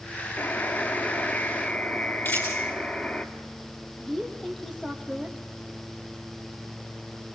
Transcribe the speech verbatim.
Do you think he saw Philip?